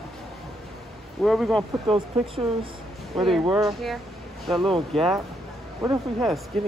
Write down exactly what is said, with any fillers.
Where are we gonna put those pictures? Where here. They were? Here. That little gap. What if we had skinny